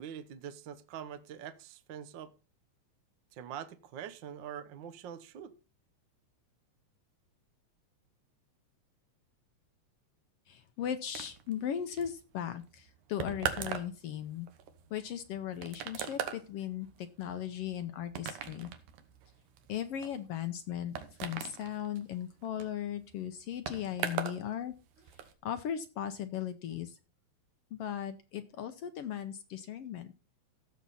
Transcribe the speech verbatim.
Ability does not come at the expense of thematic cohesion or emotional truth. Which brings us back to a recurring theme, which is the relationship between technology and artistry. Every advancement from sound and color to C G I and V R offers possibilities, but it also demands discernment.